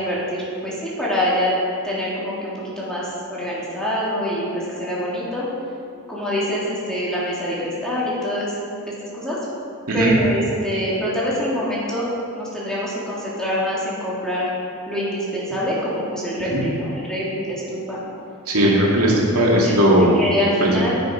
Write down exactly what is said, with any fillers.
divertir. Pues sí, para ya tener como que un poquito más organizado y, pues, que se vea bonito. Como dices, este, la mesa de cristal y todas estas cosas, pero, Ujú. este, pero tal vez en el momento nos tendríamos que concentrar más en comprar lo indispensable, como, pues, el refri, ¿no? El refri, la estufa. Sí, el refri y la estufa es Este, lo que al lo final principal.